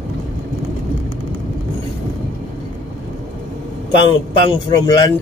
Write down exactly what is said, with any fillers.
Pang Pang from London.